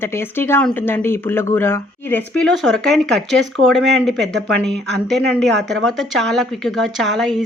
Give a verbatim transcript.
టేస్టీగా ఉంటుందండి ఈ పుల్లగూర. ఈ రెసిపీలో సొరకాయని కట్ చేసుకోవడమే అండి పెద్ద పని, అంతేనండి. ఆ తర్వాత చాలా క్విక్గా చాలా ఈజీ